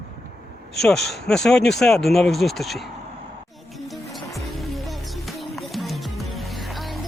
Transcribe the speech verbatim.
Що ж, на сьогодні все. До нових зустрічей.